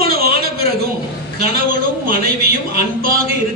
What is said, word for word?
ஆன பிறகும் கணவனும் மனைவியும் அன்பாக